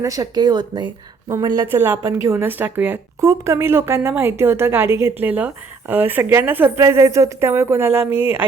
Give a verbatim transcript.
शक्यही होत नाही. मग म्हणलं चला आपण घेऊनच टाकूयात. खूप कमी लोकांना माहिती होतं गाडी घेतलेलं. सगळ्यांना सरप्राईज द्यायचं होतं त्यामुळे कोणाला मी